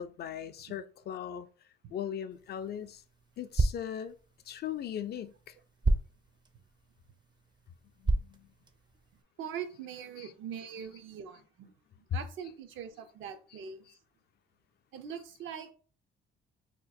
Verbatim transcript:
by Sir Claude William Ellis. It's uh, it's really unique. Fort Mar- Marion. I've seen pictures of that place. It looks like